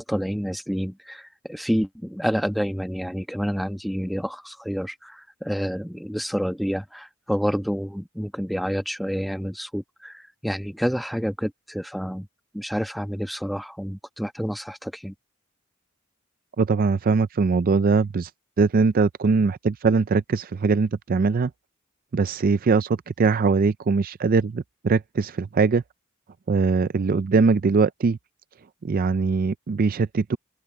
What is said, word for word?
طالعين نازلين، في قلق دايمًا يعني، كمان أنا عندي ليّا أخ صغير آآ لسه رضيع، فبرضه ممكن بيعيّط شوية يعمل صوت، يعني كذا حاجة بجد، فمش عارف أعمل إيه بصراحة، وكنت محتاج نصيحتك يعني. آه طبعًا أنا فاهمك في الموضوع ده، بالذات إن أنت بتكون محتاج فعلًا تركّز في الحاجة اللي أنت بتعملها، بس في أصوات كتيرة حواليك ومش قادر تركّز في الحاجة آآ اللي قدّامك دلوقتي، يعني بيشتتوك